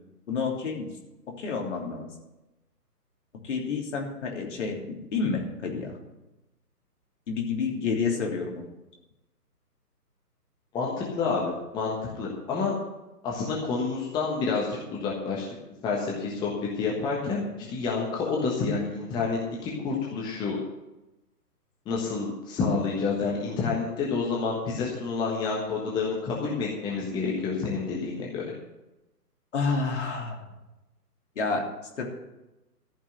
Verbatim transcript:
Buna okey misin? Okey olman lazım. Okey değilsem şey, binme kayıya. Gibi gibi geriye sarıyorum. Mantıklı abi, mantıklı. Ama aslında konumuzdan birazcık uzaklaştık felsefi sohbeti yaparken. İşte yankı odası, yani internetteki kurtuluşu nasıl sağlayacağız? Yani internette de o zaman bize sunulan yankı odalarını kabul mü etmemiz gerekiyor senin dediğine göre? Ah, ya işte